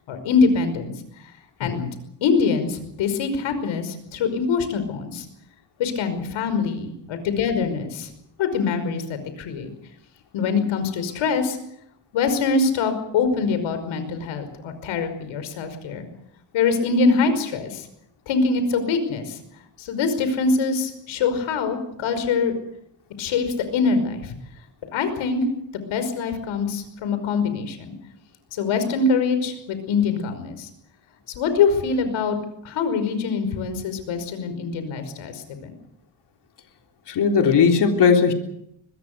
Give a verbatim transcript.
or independence. And Indians, they seek happiness through emotional bonds, which can be family or togetherness or the memories that they create. And when it comes to stress, Westerners talk openly about mental health or therapy or self care, whereas Indian hide stress, thinking it's a weakness. So these differences show how culture it shapes the inner life. But I think the best life comes from a combination. So Western courage with Indian calmness. So what do you feel about how religion influences Western and Indian lifestyles, Stephen? Actually, the religion plays a